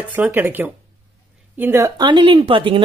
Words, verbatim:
கிடைக்கும். இந்த அனிலின் பாத்தீங்கன்னா